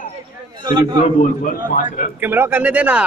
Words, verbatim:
सिर्फ दो बॉल पर पांच रन। कैमरा करने देना।